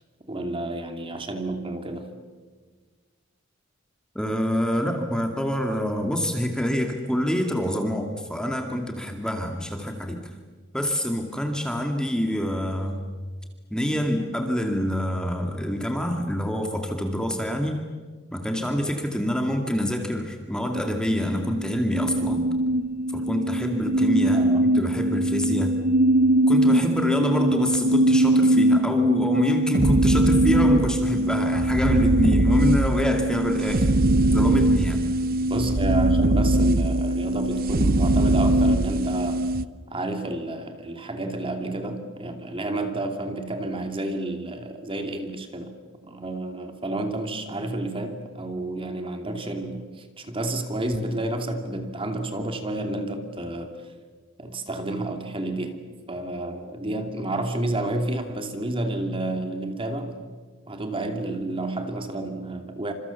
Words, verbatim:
ولا يعني عشان المفهوم وكده؟ أه لا، هو يعتبر، بص، هي ك- هي كانت كلية العظماء، فأنا كنت بحبها، مش هضحك عليك. بس ما كانش عندي أه نيا قبل ال- آه، الجامعة، اللي هو فترة الدراسة يعني. ما كانش عندي فكرة إن أنا ممكن أذاكر مواد أدبية. أنا كنت علمي أصلا، فكنت أحب الكيمياء، كنت اه. بحب الفيزياء، كنت بحب الرياضة برضو، بس كنت شاطر فيها، أو أو يمكن كنت شاطر فيها وما كنتش بحبها، يعني حاجة من الاتنين. المهم إن أنا وقعت فيها بالآخر، ظلمتني يعني. بص، هي عشان بس ال- الرياضة بتكون معتمدة أكتر إن أنت عارف ال- الحاجات اللي قبل كده، يعني اللي هي مادة فاهم بتكمل معاك زي ال زي الإنجليش كده. آه، فلو أنت مش عارف اللي فات، أو يعني ما عندكش ال- مش متأسس كويس، بتلاقي نفسك بت... عندك صعوبة شوية إن أنت ت- تستخدمها أو تحل بيها. فديت معرفش ميزة أو عيب فيها، بس ميزة لل- للي متابع، وهتبقى عيب لل- لو حد مثلا